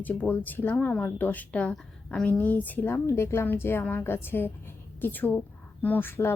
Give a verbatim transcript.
যে বলছিলাম আমার দশটা আমি নিয়েছিলাম, দেখলাম যে আমার কাছে কিছু মশলা